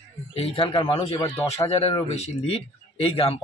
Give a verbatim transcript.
এইখানকার মানুষ এবার দশ হাজারেরও বেশি লিড এই গ্রাম